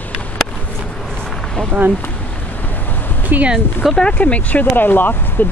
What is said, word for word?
Hold on. Keegan, go back and make sure that I locked the